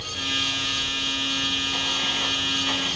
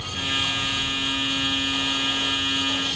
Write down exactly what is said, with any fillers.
(no speech)